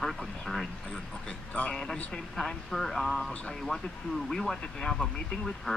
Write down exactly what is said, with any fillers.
per concern. Ayun, okay. Uh, and at the same time, sir, uh, I wanted to, we wanted to have a meeting with her.